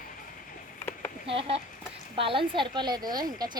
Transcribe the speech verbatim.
balance సరిపోలేదు, ఇంకా